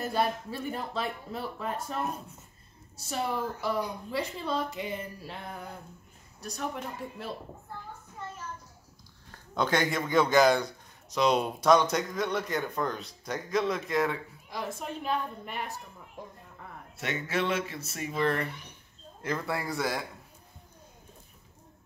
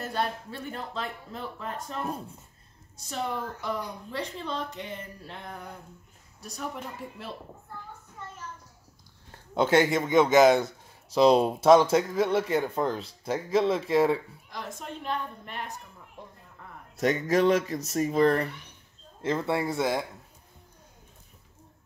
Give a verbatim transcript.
because I really don't like Milk Brat song. So, um, wish me luck and um, just hope I don't pick Milk. Okay, here we go, guys. So, Tyler, take a good look at it first. Take a good look at it. Uh, so you know I have a mask on my, over my eyes. Take a good look and see where everything is at.